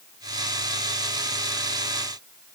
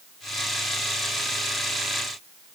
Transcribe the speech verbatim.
(no speech)